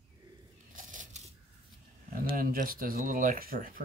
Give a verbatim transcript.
And then just as a little extra